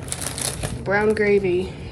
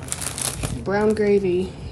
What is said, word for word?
Brown gravy.